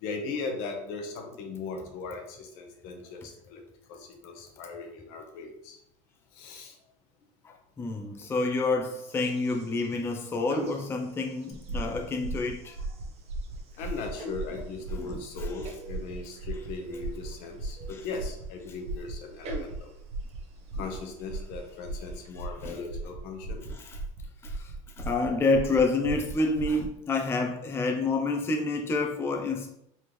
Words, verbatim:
The idea that there's something more to our existence than just electrical signals firing in our brains. Hmm. So you're saying you believe in a soul or something uh, akin to it? I'm not sure I'd use the word soul in a strictly religious sense, but yes, I believe there's an element of consciousness that transcends more biological function. Uh, that resonates with me. I have had moments in nature, for instance